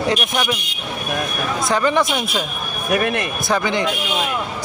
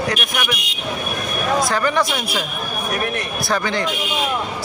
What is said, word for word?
এটা seven seven না সায়েন্সে সেভেন এইট সেভেন এইট